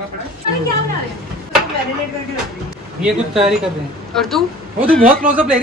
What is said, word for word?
क्या बना रहे हैं? ये कुछ तैयारी कर रहे हैं। और तू? वो तो बहुत क्लोजअप ले